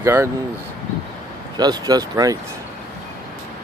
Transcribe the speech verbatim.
Gardens, just, just right.